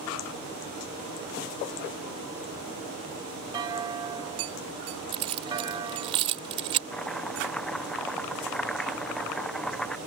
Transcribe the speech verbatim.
(no speech)